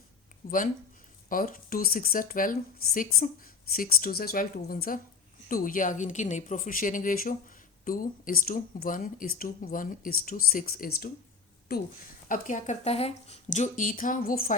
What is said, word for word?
One और to six ज़ा twelve, six, six to ज़ा ट्वेल्व, टू वन ज़ा टू। ये आ गई इनकी नई profit sharing ratio, two is to one is to one is to six is to to. अब क्या करता है, जो ई था वो